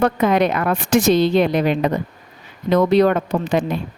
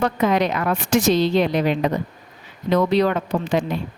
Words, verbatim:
കുടുംബക്കാരെ അറസ്റ്റ് ചെയ്യുകയല്ലേ വേണ്ടത്, നോബിയോടൊപ്പം തന്നെ.